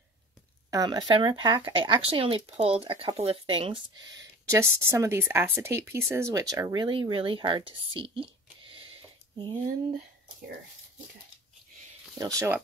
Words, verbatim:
um, ephemera pack. I actually only pulled a couple of things, just some of these acetate pieces, which are really, really hard to see. And here, okay. It'll show up